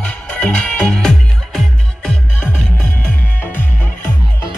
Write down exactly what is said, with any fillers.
(no speech)